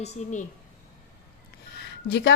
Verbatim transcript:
di sini. Jika